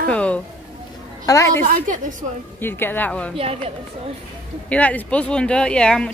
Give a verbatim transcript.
Cool. I like oh, this. I get this one. You'd get that one? Yeah, I get this one. You like this Buzz one, don't you? How much